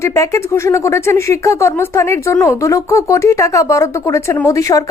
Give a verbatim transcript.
Package ঘোষণা করেছেন শিক্ষা কর্মস্থানের জন্য দু লক্ষ কোটি টাকা বরাদ্দ করেছেন মোদী সরকার।